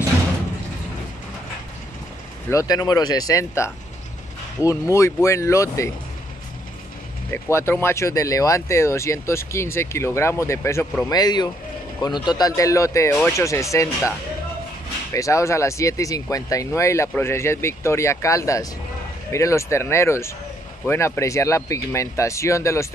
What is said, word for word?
Lote número sesenta. Un muy buen lote de cuatro machos de levante de doscientos quince kilogramos de peso promedio, con un total del lote de ocho sesenta. Pesados a las siete y cincuenta y nueve y la procedencia es Victoria Caldas. Miren los terneros, pueden apreciar la pigmentación de los